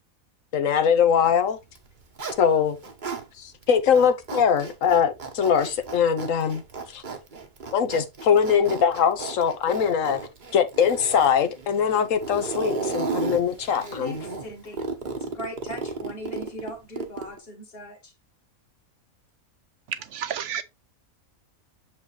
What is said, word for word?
Been at it a while. So take a look there, uh, Dolores. And um, I'm just pulling into the house, so I'm going to get inside, and then I'll get those links and put them in the chat. Thanks, Cindy. It's a great touch point, even if you don't do blogs and such.